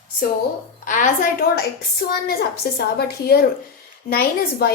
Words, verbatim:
So as I told, X one is abscissa, but here nine is